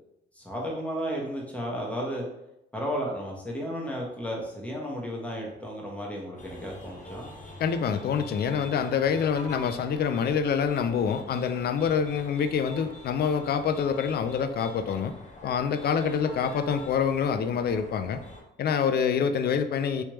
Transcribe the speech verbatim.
சாதகமா தான் இருந்துச்சா? அதாவது பரவால்ல நம்ம சரியான நேரத்தில சரியான முடிவு தான் எடுத்தோங்கிற மாரி உங்களுக்கு என்னைக்காவது தோணுச்சா? கண்டிப்பாங்க தோணுச்சுங்க. ஏன்னா வந்து அந்த வயதில வந்து நம்ம சந்திக்கிற மனிதர்கள் எல்லாரும் நம்புவோம். அந்த நம்புற நம்பிக்கைய வந்து நம்ம காப்பாத்துறத காட்டிலும் அவங்க தான் காப்பாத்தணும். அந்த காலகட்டத்தில காப்பாத்தாம போறவங்களும் அதிகமா தான் இருப்பாங்க. ஏன்னா ஒரு இருபத்தி ஐந்து வயது பையன